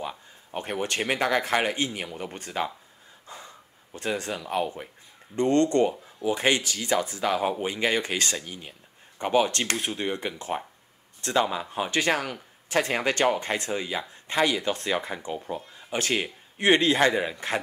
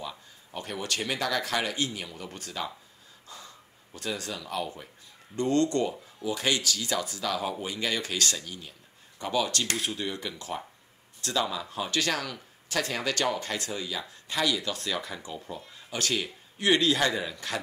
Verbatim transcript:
啊 ，OK， 我前面大概开了一年，我都不知道，我真的是很懊悔。如果我可以及早知道的话，我应该又可以省一年了，搞不好进步速度又更快，知道吗？好，就像蔡成阳在教我开车一样，他也都是要看 GoPro， 而且越厉害的人看